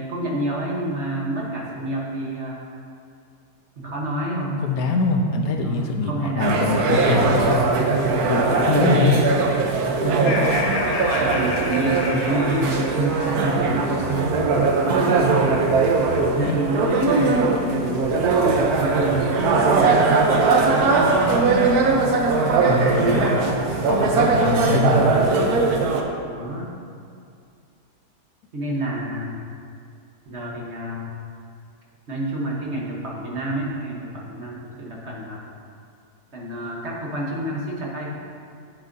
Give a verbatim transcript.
Công nhận nhiều ấy, nhưng mà mất cả sự nghiệp thì ờ, khó nói rồi. Không đáng đúng không? Em thấy tự nhiên sự nghiệp họ đào nên là giờ thì nói chung là cái ngành thực phẩm Việt Nam ấy, ngành thực phẩm Việt Nam thực sự là cần cần các cơ quan chức năng siết chặt tay